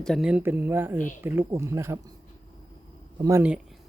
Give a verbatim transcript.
จะเน้นเป็นว่าเออเป็นลูกอมนะครับประมาณนี้